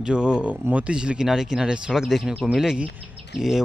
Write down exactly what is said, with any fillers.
जो मोती झील किनारे किनारे सड़क देखने को मिलेगी, ये